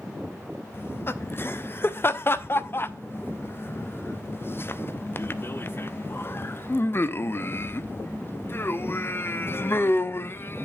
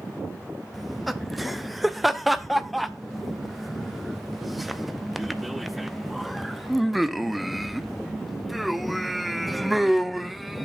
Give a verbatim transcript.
Do the Billy thing. Billy. Billy. Billy.